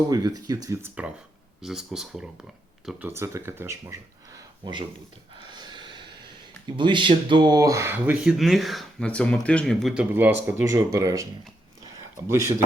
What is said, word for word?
Відхід від справ в зв'язку з хворобою. Тобто це таке теж може, може бути. І ближче до вихідних на цьому тижні будьте, будь ласка, дуже обережні. Ближче до